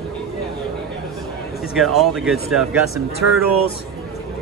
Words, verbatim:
He's got all the good stuff. Got some turtles.